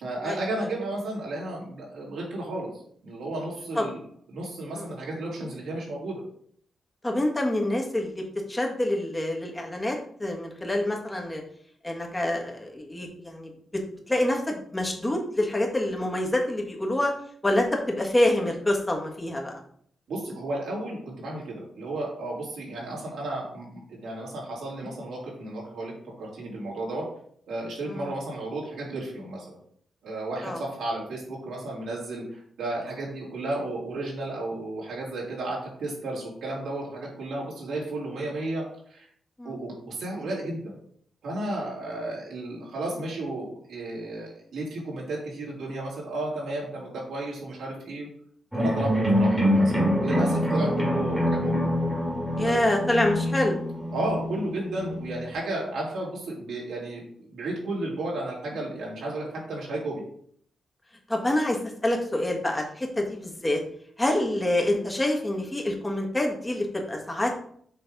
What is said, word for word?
فآجي أنا أجيبها مثلًا ألاقيها غير كده خالص، اللي هو نُص طب ال نُص مثلًا إمم. الحاجات الoptions اللي فيها مش موجودة. طب أنت من الناس اللي بتتشد لل للإعلانات من خلال مثلًا إنك ي يعني بت بتلاقي نفسك مشدود للحاجات المميزات اللي بيقولوها، والّا أنت بتبقى فاهم القصة وما فيها بقى؟ بُصّي، هو الأول كنت باعمل كده، اللي هو آه بُصّي يعني أصلًا أنا م م يعني مثلًا حصل لي مثلًا موقف من المواقف هاقول لِك فكّرتيني بالموضوع دوّة، آآ اشتريت مرّة إمم. مثلًا عروض حاجات perfume مثلًا، آآ واحد آه. صفحة على الفيسبوك مثلًا منزّل ده الحاجات دي كلّها o original أو حاجات زي كده عارفة الtesters والكلام دوّة وحاجات كلّها بُصّي زي الفل ومِيَّة، مِيَّة و و إمم. والسعر قليل جدًا، فأنا آآ ال خلاص ماشي و آآ لقيت في كومنتات كتير الدنيا مثلًا آه تمام، طب ده كويس ومش عارف إيه، فأنا طلبته بصراحة للأسف، وللأسف طلع كلّه حاجات مضروبة. ياه! طلع مش حلو. آه، كلّه جدًا، ويعني حاجة عارفة بُصّي ب يعني بعيد كل البُعد عن الحاجة ال يعني مش عايز أقول لِك حتى مش high copy. طب أنا عايزة أسألك سؤال بقى، الحتّة دي بالذات، هل أنت شايف إن في الكومنتات دي اللي بتبقى ساعات